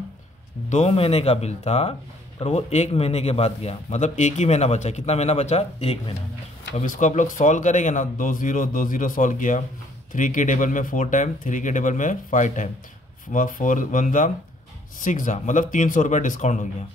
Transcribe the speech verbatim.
दो महीने का बिल था पर वो एक महीने के बाद गया, मतलब एक ही महीना बचा। कितना महीना बचा? एक महीना। अब इसको आप लोग सॉल्व करेंगे ना, दो जीरो दो जीरो सॉल्व किया, थ्री के टेबल में फोर टाइम, थ्री के टेबल में फाइव टाइम, फोर वन दा सिक्स दा, मतलब तीन सौ रुपये डिस्काउंट हो गया।